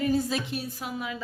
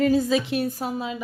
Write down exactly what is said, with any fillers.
Çevrenizdeki insanlardan